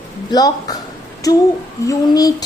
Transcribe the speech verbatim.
Block two, Unit